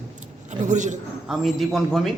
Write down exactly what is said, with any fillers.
আমি দীপন ভৌমিক।